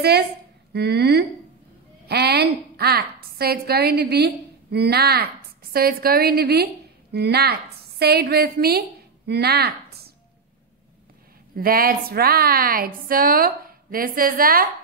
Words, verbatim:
is N and at. So it's going to be nut. So it's going to be nut. Say it with me. Nut. That's right. So this is a